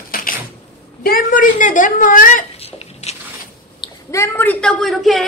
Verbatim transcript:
냇물 있네, 냇물. 냇물 있다고 이렇게